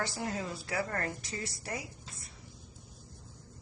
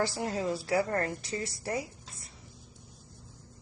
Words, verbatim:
Person who is governed in two states.